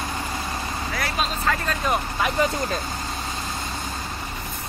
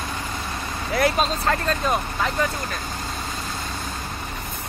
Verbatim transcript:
এই পাগল সাইডে গাড়ি দাও, বাইক আছে ওটা।